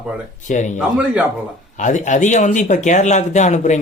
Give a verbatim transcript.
சரிங்க, நம்மளும் சாப்பிடலாம். அது அதிகம் வந்து இப்ப கேரளாவுக்கு தான் அனுப்புறீங்க.